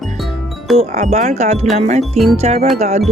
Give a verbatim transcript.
তো আবার গা ধুলাম, মানে তিন চারবার গা